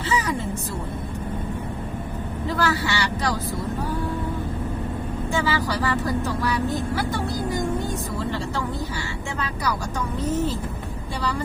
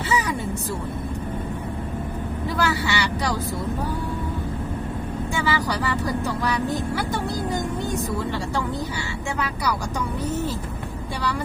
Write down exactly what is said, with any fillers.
ห้าหนึ่งศูนย์หรือว่าหาเก้าศูนย์บ่แต่ว่าข่อยว่าเพิ่นตรงว่ามีมันต้องมีหนึ่งมีศูนย์แล้วก็ต้องมีหาแต่ว่าเก้าก็ต้องมีแต่ว่า